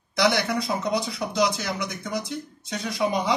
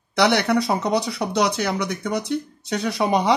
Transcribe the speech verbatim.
তাহলে এখানে সংখ্যাবাচক শব্দ আছে আমরা দেখতে পাচ্ছি শেষে সমাহার